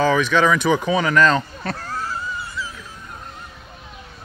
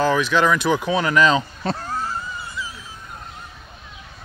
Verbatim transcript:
Oh, he's got her into a corner now.